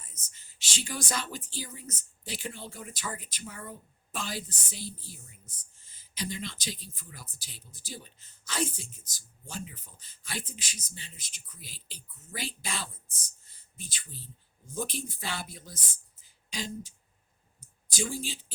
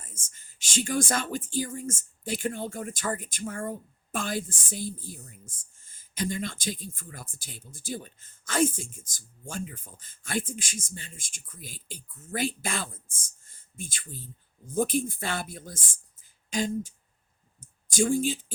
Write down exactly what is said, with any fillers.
She goes out with earrings. They can all go to Target tomorrow, buy the same earrings. And they're not taking food off the table to do it. I think it's wonderful. I think she's managed to create a great balance between looking fabulous and doing it